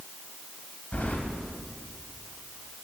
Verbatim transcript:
(no speech)